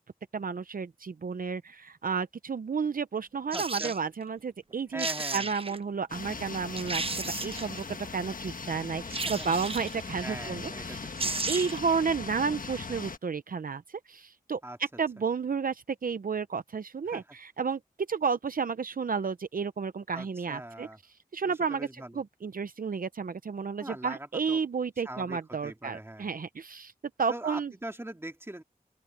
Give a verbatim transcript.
প্রত্যেকটা মানুষের জীবনের আ কিছু মূল যে প্রশ্ন হয় না আচ্ছা। আমাদের মাঝে, মাঝে যে এই হ্যাঁ, জিনিসটা হ্যাঁ, কেন হ্যাঁ। এমন হলো? আমার কেন এমন লাগছে? বা এই সম্পর্কটা কেন ঠিক যায় নাই? বা বাবা-মা এটা কেন হ্যাঁ, করল? এটা ঠিক। এই ধরনের নানান প্রশ্নের উত্তর এখানে আছে। তো আচ্ছা, একটা আচ্ছা। বন্ধুর কাছ থেকে এই বইয়ের কথা শুনে এবং কিছু গল্প সে আমাকে শোনালো যে এরকম, এরকম কাহিনী আচ্ছা। আছে। শোনার পর বিষয়টা আমার বেশ কাছে ভালো। খুব ইন্টারেস্টিং লেগেছে। আমার কাছে মনে হলো না যে বাহ! লাগাটা তো এই বইটা একটু স্বাভাবিক আমার হতেই দরকার। পারে, হ্যাঁ। হ্যাঁ, হ্যাঁ। তো তো তখন আপনি তো আসলে দেখছিলেন